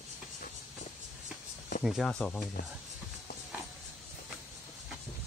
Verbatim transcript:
你将手放下来。